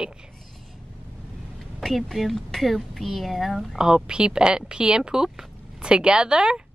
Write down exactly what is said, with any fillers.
Peep and poop, yeah. Oh, peep and pee and poop together?